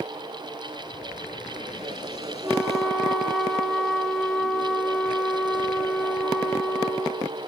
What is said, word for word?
(no speech)